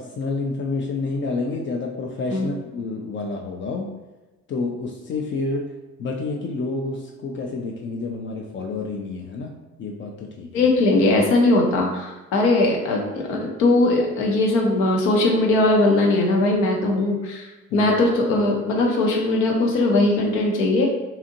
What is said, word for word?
Personal information नहीं डालेंगे, ज़्यादा प्रोफेशनल वाला होगा तो उससे फिर बट ये कि लोग उसको कैसे देखेंगे जब हमारे फॉलोअर ही नहीं है, है ना? ये बात तो ठीक है। देख लेंगे, ऐसा नहीं होता। अरे अ, अ, तो ये सब सोशल मीडिया वाला बंदा नहीं है ना भाई, मैं तो हूँ। मैं तो, तो अ, मतलब सोशल मीडिया को सिर्फ वही कंटेंट चाहिए